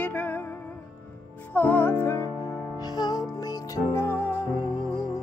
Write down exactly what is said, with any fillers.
Father, help me to know